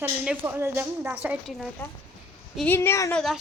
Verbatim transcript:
తలనే పోలేదాం దాస పెట్టినాక ఈయనే అన్న దాస